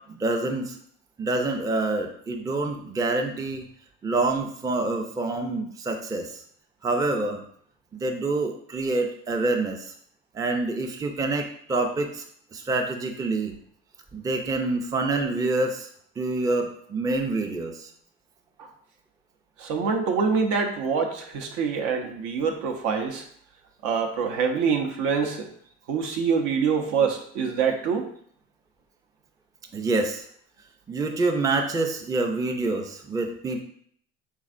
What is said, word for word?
doesn't doesn't uh, it don't guarantee long fo- uh, form success. However, they do create awareness, and if you connect topics strategically, they can funnel viewers to your main videos. Someone told me that watch history and viewer profiles uh, pro- heavily influence who see your video first. Is that true? Yes, YouTube matches your videos with people